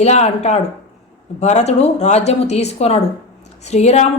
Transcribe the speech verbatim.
ఇలా అంటాడు, భరతుడు రాజ్యము తీసుకొనడు, శ్రీరాముడు